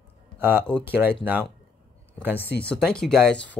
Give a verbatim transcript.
uh okay right now. You can see. So thank you guys for